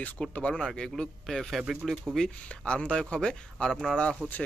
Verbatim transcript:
Use করতে পারবেন। আর এগুলো ফ্যাব্রিকগুলি খুবই আরামদায়ক হবে। আর আপনারা হচ্ছে